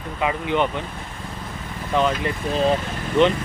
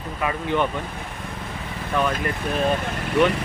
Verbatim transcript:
काढून घेऊ आपण. आता वाजलेत दोन.